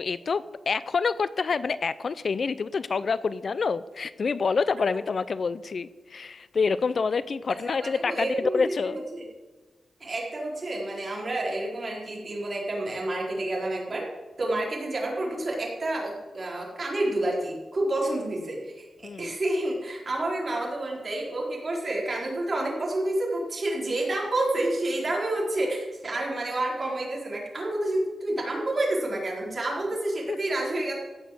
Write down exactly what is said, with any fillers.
এ তো এখনো করতে হয়, মানে এখন সেই নিয়ে রীতিমতো ঝগড়া করি জানো। তুমি বলো তারপর আমি তোমাকে বলছি। তো এরকম তোমাদের কি ঘটনা হয়েছে যে টাকা দিয়ে এরকম দৌড়েছো? এরকম হচ্ছে। একটা হচ্ছে মানে আমরা এরকম আর কি তিন বোন একটা মার্কেটে গেলাম একবার। তো মার্কেটে যাওয়ার পর কিছু একটা আহ, কানের দুল আর কি খুব পছন্দ হয়েছে। হুম। সেম আমার ওই মামাতো বোনটাই ও কি করছে, কানের দুলটা অনেক পছন্দ হয়েছে, তো সে যে দাম বলছে সেই দামে হচ্ছে আর মানে ও আর কমাইতেছে না। আমি বলতেছি তুমি দাম কমাইতেছো না কেন, যা বলতেছে সেটাতেই রাজি হয়ে গেল।